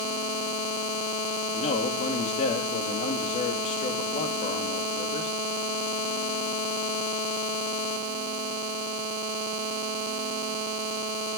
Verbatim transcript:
No, Fleming's death was an undeserved stroke of luck for Arnold Rivers.